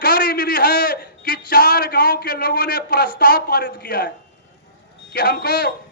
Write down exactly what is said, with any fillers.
जानकारी मिली है कि चार गांव के लोगों ने प्रस्ताव पारित किया है कि हमको